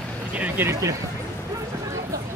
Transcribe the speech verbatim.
いけるいけるいける。